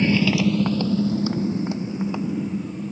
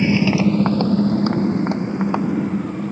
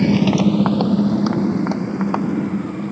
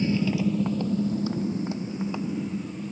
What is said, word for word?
(no speech)